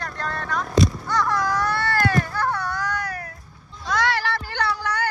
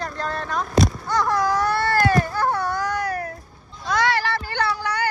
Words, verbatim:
อย่างเดียวเลยเนาะโอ้โหโอ้โหเอ้ยรอบนี้ลองเลย